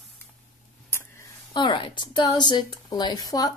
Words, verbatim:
Alright, does it lay flat?